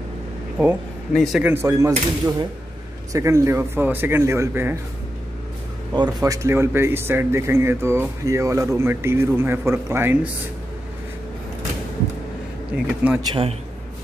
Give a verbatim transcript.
ओ नहीं second sorry मस्जिद जो है सेकंड लेवल सेकंड लेवल पे है, और फर्स्ट लेवल पे इस साइड देखेंगे तो ये वाला रूम है, टीवी रूम है फॉर क्लाइंट्स। ये कितना अच्छा है।